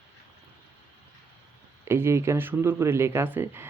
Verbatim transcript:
এই যে এখানে সুন্দর করে লেখা আছে